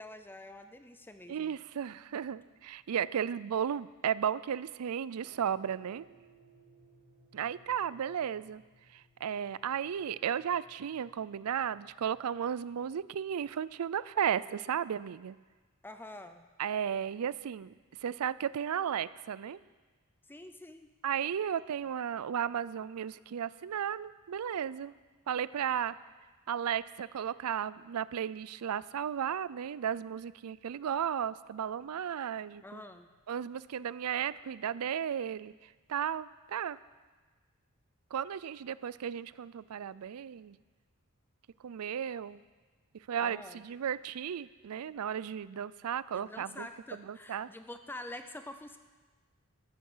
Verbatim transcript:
ela já é uma delícia mesmo. Isso. E aqueles bolo é bom que eles rendem e sobra, né? Aí tá, beleza. É, aí eu já tinha combinado de colocar umas musiquinhas infantil na festa, sabe, amiga? Aham. É, e assim, você sabe que eu tenho a Alexa, né? Sim, sim. Aí eu tenho a- o Amazon Music assinado, beleza. Falei pra Alexa colocar na playlist lá, salvar, né? Das musiquinhas que ele gosta, Balão Mágico, Aham. umas musiquinhas da minha época e da dele, tal, tá. Quando a gente, depois que a gente contou parabéns, que comeu, e foi a hora de se Aham. divertir, né? Na hora de dançar, De colocar a dançar, música pra de dançar. botar a Alexa pra funcionar.